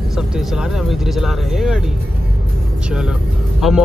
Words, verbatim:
सब तेज चला रहे हैं, हम इधर चला रहे हैं गाड़ी। चलो हम